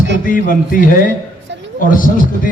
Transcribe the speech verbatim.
संस्कृति बनती है और संस्कृति